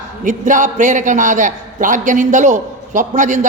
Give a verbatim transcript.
ನಿದ್ರಾ ಪ್ರೇರಕನಾದ ಪ್ರಾಜ್ಞನಿಂದಲೂ ಸ್ವಪ್ನದಿಂದ